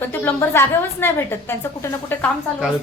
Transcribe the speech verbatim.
पण ते प्लंबर जागेवरच नाही भेटत, त्यांचं कुठे ना कुठे काम चालू